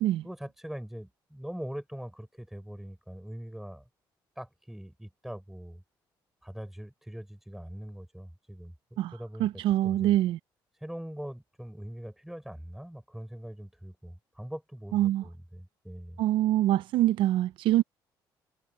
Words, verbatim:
네. 그거 자체가 인제 너무 오랫동안 그렇게 돼 버리니까 의미가 딱히 있다고 받아줄 들여지지가 않는 거죠 지금. 그 아 그러다 보니까 자꾸 그렇죠. 인제 네. '새로운 것 좀 의미가 필요하지 않나?' 막 그런 생각이 좀 들고 방법도 어. 모르겠고 근데 예. 어 맞습니다. 지금